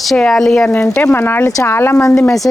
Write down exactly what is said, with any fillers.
చేయాలి అని అంటే మన వాళ్ళు చాలా మంది మెసేజ్